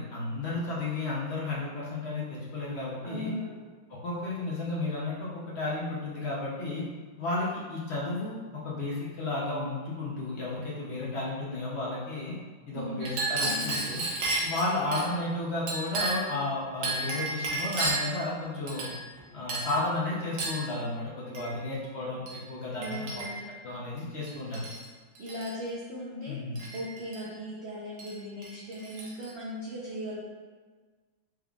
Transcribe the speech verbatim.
అందరూ చదివి అందరూ వంద శాతం అనేది తెచ్చుకోలేరు కాబట్టి, అవును. ఒక్కొక్కరికి నిజంగా మీరన్నట్టు ఒక్కొక్క టాలెంట్ ఉంటుంది కాబట్టి, వాళ్ళకి ఈ చదువు ఒక బేసిక్ లాగా ఉంచుకుంటూ, ఎవరికైతే వేరే టాలెంట్ ఉన్నాయో వాళ్ళకి ఇదొక హ్మ్. బేసిక్‌లా ఉంచుకుంటూ, వాళ్ళు ఆల్టర్‌నేటివ్‌గా కూడా ఆహ్, వాళ్ళు ఏదైతే ఇష్టమో దాని మీద కొంచెం ఆహ్, సాధన అనేది చేస్తూ ఉంటారనమాట. కొద్దిగా అది నేర్చుకోవడం, ఎక్కువగా దాని మీద హ్మ్. ఫోకస్ పెట్టడం అనేది చేస్తూ ఉంటారు. ఇలా చేస్తూ ఉంటే హ్మ్. ఓకే. నాకు ఈ టాలెంట్ ఉంది. నెక్స్ట్ నేను ఇంకా మంచిగా చేయగలను